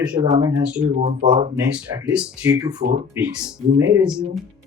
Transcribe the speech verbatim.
Your garment has to be worn for next at least three to four weeks. You may resume